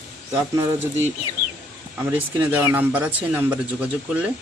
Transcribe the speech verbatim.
তো আপনারা যদি আমার স্ক্রিনে দেওয়া নাম্বার আছে এই নাম্বারে যোগাযোগ করলে